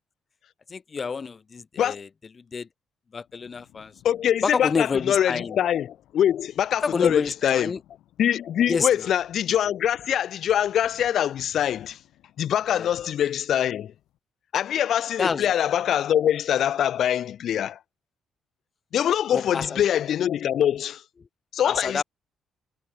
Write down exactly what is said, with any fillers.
I think you are one of these But uh, deluded Barcelona fans. So okay, you say Baka could Barca never could not register him. register him. Wait, Barca Baka could could not never register register him. him. The the Yes, wait now. now, the Joan Gracia, the Joan Gracia that we signed, the Barca not Yes, still register him. Have you ever seen a that's player that Barca has not registered after buying the player? They will not go but for the as at player if they know they cannot. So what as are at you that